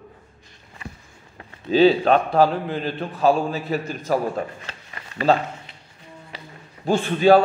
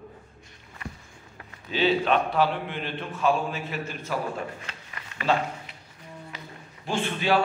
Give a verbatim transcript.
E, attanu möөнөтүн халыбына келтирип салып атат. Мына. Bu судьялар